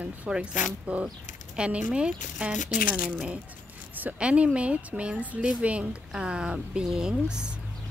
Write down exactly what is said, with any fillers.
For example, animate and inanimate. So animate means living uh, beings,